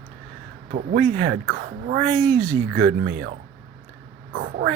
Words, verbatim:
But we had crazy good meal. Crazy.